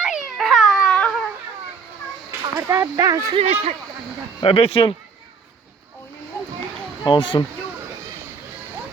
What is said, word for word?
Arda ben şuraya saklanacağım. Evet Betül. Olsun.